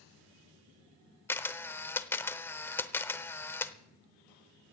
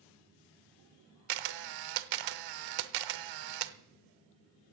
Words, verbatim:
(no speech)